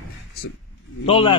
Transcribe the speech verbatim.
Dolar.